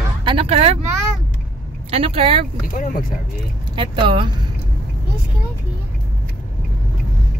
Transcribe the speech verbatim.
Ano curve? Mom. Ano curve? Hindi ko na magsabi. Ito. Yes, can I see?